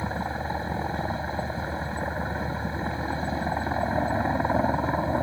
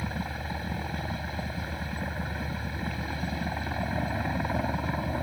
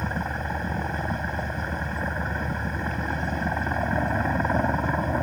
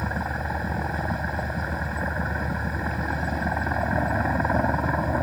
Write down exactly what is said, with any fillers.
(no speech)